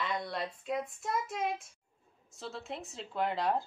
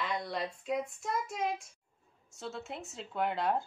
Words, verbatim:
and let's get started. So the things required are